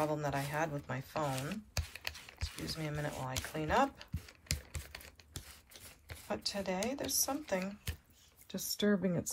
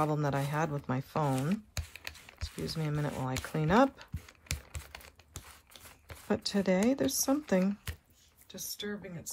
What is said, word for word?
problem that I had with my phone. Excuse me a minute while I clean up. But today there's something disturbing its